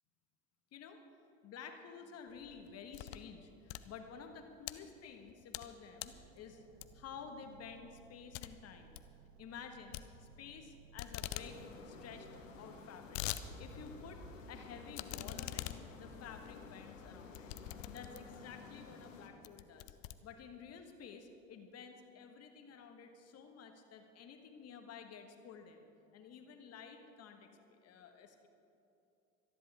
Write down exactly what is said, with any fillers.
You know, black holes are really very strange, but one of the coolest things about them is how they bend space and time. Imagine space as a big, stretched out fabric. If you put a heavy ball on it, the fabric bends around it. That's exactly what a black hole does. But in real space, it bends everything around it so much that anything nearby gets pulled in, and even light can't exp- uh, escape.